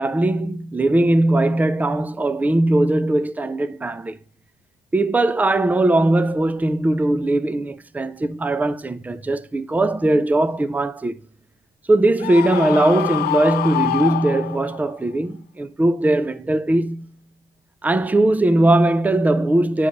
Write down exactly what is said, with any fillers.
traveling, living in quieter towns, or being closer to extended family. People are no longer forced into to live in expensive urban centers just because their job demands it. So this freedom allows employees to reduce their cost of living, improve their mental peace, and choose environmental that boost their